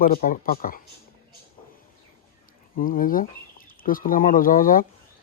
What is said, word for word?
একবারে পাকা। এই যে টেস্ট করে আমারও যাওয়া যাক।